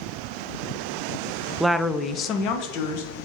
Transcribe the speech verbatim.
Laterally, some youngsters